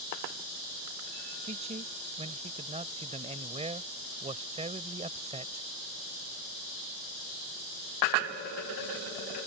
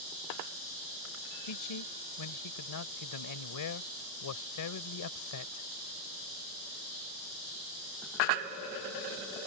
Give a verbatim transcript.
Ichi, when he could not see them anywhere, was terribly upset.